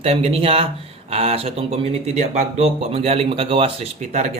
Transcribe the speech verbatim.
time ganiha uh, sa itong community di Bagdok, wa man galing makagawas, respetar